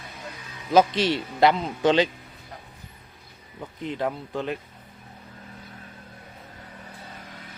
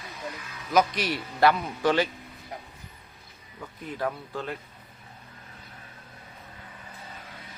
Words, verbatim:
ล็อกกี้ดำตัวเล็กล็อกกี้ดำตัวเล็ก